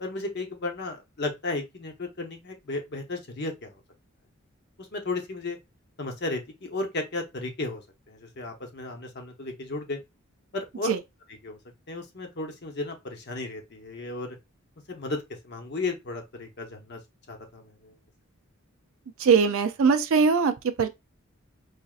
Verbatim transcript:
पर मुझे कई क बार ना लगता है कि नेटवर्क करने का एक बे बेहतर ज़रिया क्या हो सकता है? उसमें थोड़ी-सी मुझे समस्या रहती है कि और क्या-क्या तरीके हो सकते हैं? जैसे आपस में आमने-सामने तो देखिए जुड़ गए, पर और जी। तरीके हो सकते हैं, उसमें थोड़ी-सी मुझे ना परेशानी रहती है ये और उनसे मदद कैसे माँगूँ? ये थोड़ा तरीका जानना चाहता था मैं आपसे। जी, मैं समझ रही हूँ आपकी पर